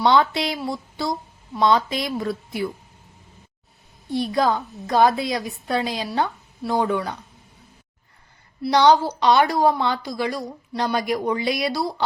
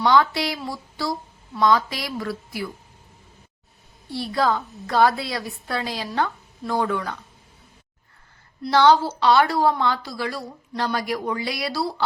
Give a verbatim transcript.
ಮಾತೆ ಮುತ್ತು ಮಾತೆ ಮೃತ್ಯು. ಈಗ ಗಾದೆಯ ವಿಸ್ತರಣೆಯನ್ನ ನೋಡೋಣ. ನಾವು ಆಡುವ ಮಾತುಗಳು ನಮಗೆ ಒಳ್ಳೆಯದೂ